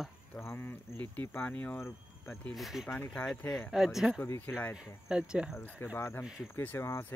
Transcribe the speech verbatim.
तो हम लिट्टी पानी और पति लिट्टी पानी खाए थे। अच्छा। और इसको भी खिलाए थे। अच्छा। और उसके बाद हम चुपके से वहाँ से